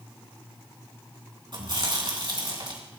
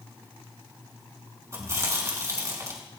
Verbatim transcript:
(no speech)